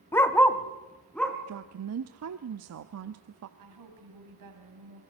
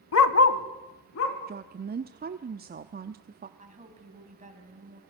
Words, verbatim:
Druck and then tied himself onto the fire. I hope you will be better in the morning.